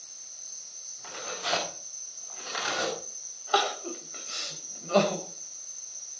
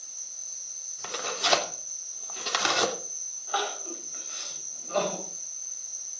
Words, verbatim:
No.